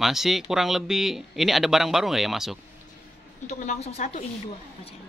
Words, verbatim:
Masih kurang lebih, ini ada barang baru nggak ya masuk? Untuk lima nol satu ini dua.